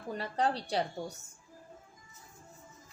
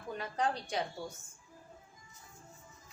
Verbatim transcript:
पुन्हा का विचारतोस?